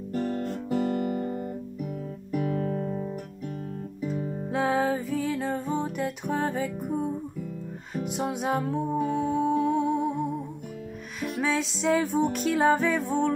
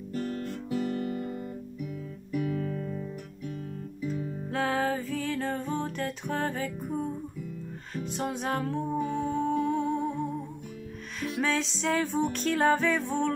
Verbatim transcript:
La vie ne vaut être vécue sans amour, mais c'est vous qui l'avez voulu.